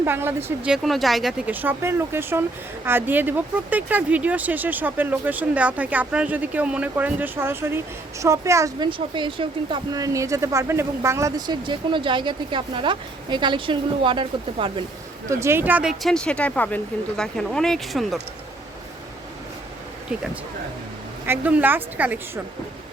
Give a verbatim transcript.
বাংলাদেশের যে কোনো জায়গা থেকে শপের লোকেশন দিয়ে দেব। প্রত্যেকটা ভিডিও শেষে শপের লোকেশন দেওয়া থাকে। আপনারা যদি কেউ মনে করেন যে সরাসরি শপে আসবেন, শপে এসেও কিন্তু আপনারা নিয়ে যেতে পারবেন এবং বাংলাদেশের যে কোনো জায়গা থেকে আপনারা এই কালেকশনগুলো অর্ডার করতে পারবেন। তো যেইটা দেখছেন সেটাই পাবেন কিন্তু দেখেন অনেক সুন্দর। ঠিক আছে, একদম লাস্ট কালেকশন।